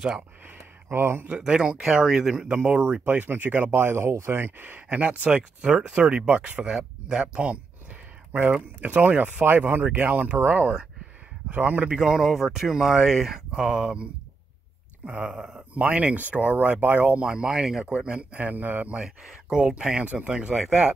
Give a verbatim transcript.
out. Well, they don't carry the, the motor replacements. You got to buy the whole thing, and that's like thirty bucks for that that pump. Well, it's only a five hundred gallon per hour, so I'm going to be going over to my um, uh, mining store where I buy all my mining equipment and uh, my gold pans and things like that.